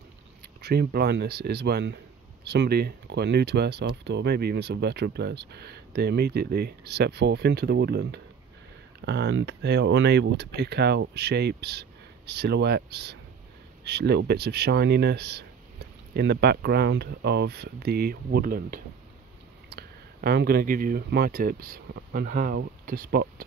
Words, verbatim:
Extreme blindness is when somebody quite new to airsoft, or maybe even some veteran players, they immediately set forth into the woodland and they are unable to pick out shapes, silhouettes, sh little bits of shininess in the background of the woodland. I'm going to give you my tips on how to spot